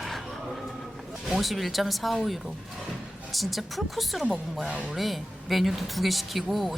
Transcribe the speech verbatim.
오십일 점 사오 유로. 진짜 풀코스로 먹은 거야 우리. 메뉴도 두 개 시키고